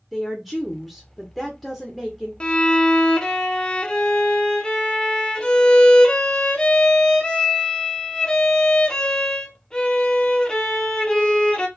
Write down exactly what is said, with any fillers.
They are Jews, but that doesn't make it.